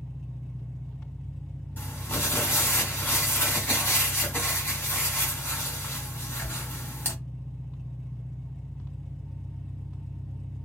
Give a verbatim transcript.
(no speech)